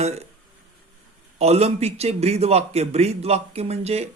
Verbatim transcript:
ऑलिम्पिकचे ब्रीद वाक्य, ब्रीद वाक्य म्हणजे